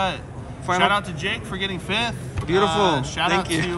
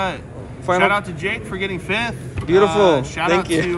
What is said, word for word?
Final. Shout out to Jake for getting fifth. Beautiful. Uh, shout Thank out you. to